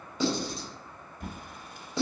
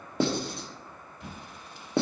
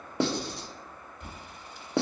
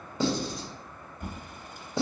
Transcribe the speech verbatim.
(no speech)